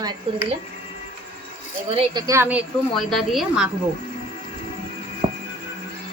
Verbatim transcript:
Add করে দিলাম। এবারে এটাকে আমি একটু ময়দা দিয়ে মাখবো।